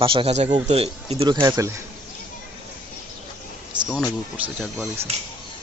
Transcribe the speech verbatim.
বাসায় খাঁচা কবুতর ইঁদুরে খেয়ে ফেলে। অনেক পড়ছে, যাক ভালো।